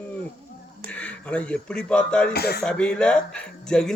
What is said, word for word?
ஆனா எப்படி பார்த்தாலும் இந்த சபையில ஜெகன்